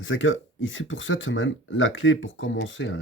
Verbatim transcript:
C'est que ici pour cette semaine, la clé pour commencer un